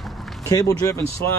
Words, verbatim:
cable driven slide.